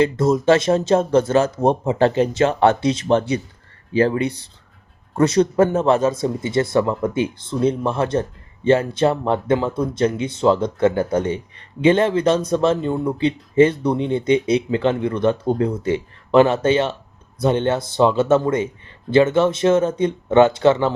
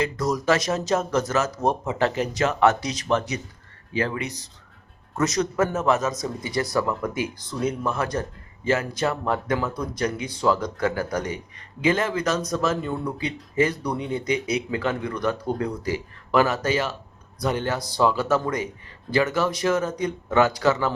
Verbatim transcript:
ढोलताशांच्या गजरात व फटाक्यांच्या आतिषबाजीत यावेळी कृषी उत्पन्न बाजार समितीचे सभापती सुनील महाजन यांच्या माध्यमातून जंगी स्वागत करण्यात आले। गेल्या विधानसभा निवडणुकीत हेच दोन्ही नेते एकमेकांविरोधात उभे होते, पण आता या झालेल्या स्वागतामुळे जळगाव शहरातील राजकारणामध्ये